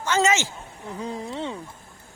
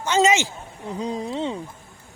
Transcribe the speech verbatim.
ว่าไง